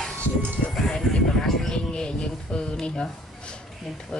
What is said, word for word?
cho các anh cái bàn nghề nghề dân thơ này hả dân thơ